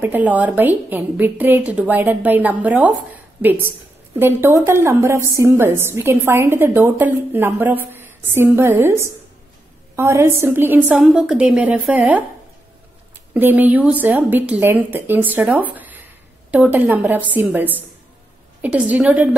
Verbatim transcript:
capital R by N, bit rate divided by number of bits. Then total number of symbols, we can find the total number of symbols, or else simply in some book they may refer, they may use a bit length instead of total number of symbols. It is denoted by